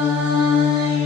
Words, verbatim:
(no speech)